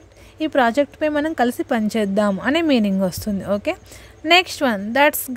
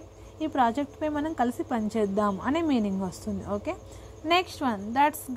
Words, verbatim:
ఈ ప్రాజెక్ట్పై మనం కలిసి పనిచేద్దాం అనే మీనింగ్ వస్తుంది. Okay, next one, that's